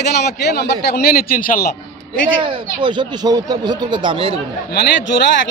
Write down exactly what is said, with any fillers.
দেন আমাকে নাম্বারটা এখন নিয়ে নিচ্ছি ইনশাআল্লাহ। এই যে পঁয়ষট্টি সত্তর পঁচাত্তর দাম এরকম মানে জোড়া